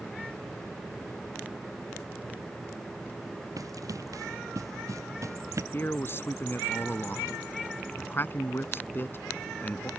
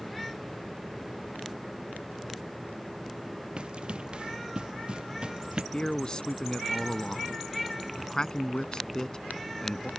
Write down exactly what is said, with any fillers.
The air was sweeping it all along. The cracking whips bit and